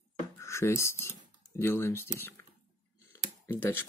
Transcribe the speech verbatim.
шесть делаем здесь. И дальше